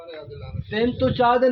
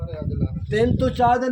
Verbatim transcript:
ਤਿੰਨ ਤੋਂ ਚਾਰ ਦਿਨ